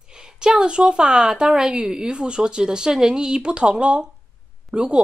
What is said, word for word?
这样的说法当然与渔夫所指的圣人意义不同咯。如果